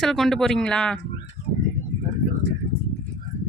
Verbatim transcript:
கொண்டு போகிறீங்களா?